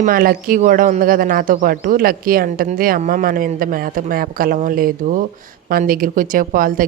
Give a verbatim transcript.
మా లక్కీ కూడా ఉంది కదా నాతో పాటు. లక్కీ అంటుంది, అమ్మ మనం ఇంత మేత మేపకలమో లేదు, మన దగ్గరికి వచ్చే పాలు